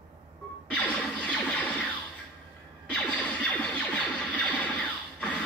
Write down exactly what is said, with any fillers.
(no speech)